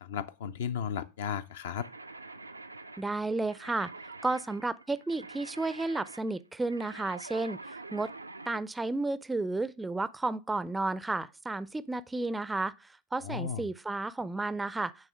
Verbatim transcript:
สำหรับคนที่นอนหลับยากอะครับได้เลยค่ะก็สำหรับเทคนิคที่ช่วยให้หลับสนิทขึ้นนะคะเช่นงดการใช้มือถือหรือว่าคอมก่อนนอนค่ะสามสิบนาทีนะคะเพราะอ๋อแสงสีฟ้าของมันนะคะ